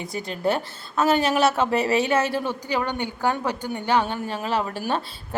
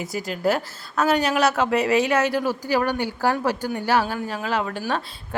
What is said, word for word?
വെച്ചിട്ടുണ്ട്. അങ്ങനെ ഞങ്ങൾ ആ വെയിലായതുകൊണ്ട് ഒത്തിരി അവിടെ നിൽക്കാൻ പറ്റുന്നില്ല. അങ്ങനെ ഞങ്ങൾ അവിടുന്ന്